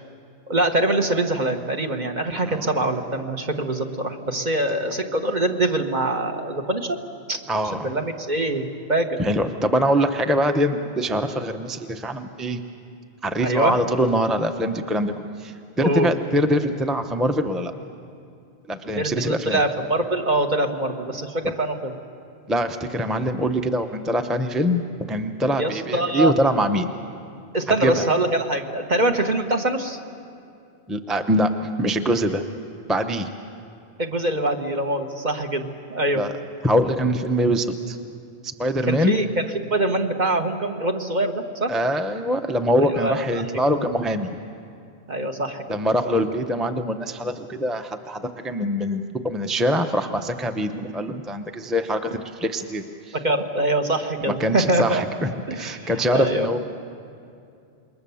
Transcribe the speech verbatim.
لا تقريبا لسه بينزل حلقات تقريبا، يعني اخر حاجه كانت سبعه ولا ثمانيه مش فاكر بالظبط صراحه، بس هي سكه ودور دير ديفل مع ذا بانشر. اقسم اه بالله ميكس ايه فاجر. حلو. طب انا اقول لك حاجه بقى، دي مش عارفها غير الناس اللي فعلا ايه حريفه ايوه وقاعده طول النهار على الافلام دي والكلام ده كله. دير قول. ديفل دير ديفل طلع في مارفل ولا لا؟ الافلام، دير سلسله ديفل الافلام. طلع في مارفل، اه طلع في مارفل بس مش فاكر في انه فيلم. لا افتكر يا معلم، قول لي كده، هو كان طلع في انهي فيلم وكان طلع يا بايه اسطى بيعمل ايه وطلع مع مين؟ استنى بس هتجيبها. هقول لك على حاجه، تقريبا في الفيلم بتاع ثانوس. لا لا، مش الجزء ده، بعديه. الجزء اللي بعديه لا مؤاخذة صح كده ايوه. لا هقول لك انا الفيلم ايه بالظبط. سبايدر كان مان. في كان في سبايدر مان بتاع هوم كوم الواد الصغير ده صح؟ ايوه، لما هو كان راح ايوه صح يطلع له كده، كمحامي، ايوه صح كده. لما راح له البيت يا معلم والناس حدفوا كده، حتى حدف حاجه من من فوق من الشارع، فراح مسكها بايده قال له انت عندك ازاي حركات الريفلكس دي؟ افتكرت ايوه صح ما كده. كانش صح كده. كانش يعرف ان ايوه هو